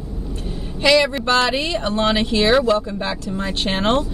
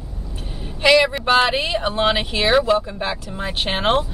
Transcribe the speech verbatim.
Hey everybody, Alana here. Welcome back to my channel.